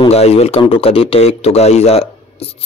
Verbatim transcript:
Guys welcome to कदी take. तो guys